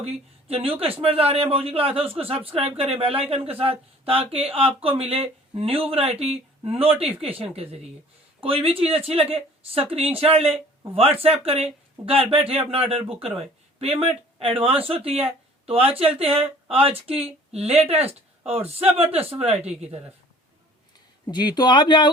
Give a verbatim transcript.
जो new customers आ रहे हैं बाबूजी क्लास है उसको सब्सक्राइब करें बेल आइकन के साथ, ताकि आपको मिले न्यू वैरायटी नोटिफिकेशन के जरिए। कोई भी चीज अच्छी लगे स्क्रीनशॉट लें, व्हाट्सएप करें, घर बैठे अपना ऑर्डर बुक करवाएं। पेमेंट एडवांस होती है। तो आज चलते हैं आज की लेटेस्ट और जबरदस्त वैरायटी की तरफ जी। तो आप